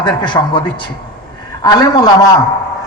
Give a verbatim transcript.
তাদেরকে সঙ্গ দিচ্ছি। আলেম ওলামা